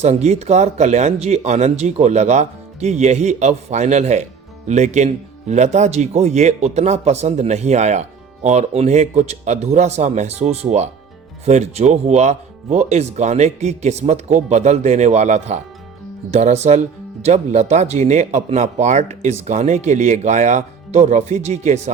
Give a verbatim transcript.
संगीतकार कल्याण जी आनंद जी को लगा कि यही अब फाइनल है, लेकिन लता जी को ये उतना पसंद नहीं आया और उन्हें कुछ अधूरा सा महसूस हुआ। फिर जो हुआ वो इस गाने की किस्मत को बदल देने वाला था। दरअसल जब लता जी ने अपना पार्ट इस गाने के लिए गाया तो रफी जी के साथ